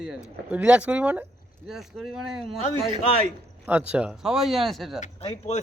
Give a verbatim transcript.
Relax করি মানে relax করি মানে মদ খাই। আচ্ছা, সবাই জানে সেটা। আমি